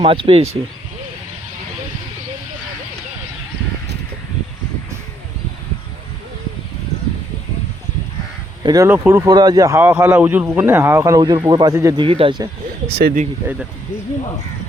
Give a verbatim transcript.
মাছ পেয়েছি। এটা হলো ফুরফুরা যে হাওয়াখালা উজুল পুকুর না, হাওয়াখালা উজুল পুকুর পাশে যে দিঘিটা আছে সেই দিঘি। এই দেখ